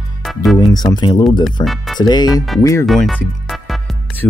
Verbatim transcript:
doing something a little different. Today we are going to to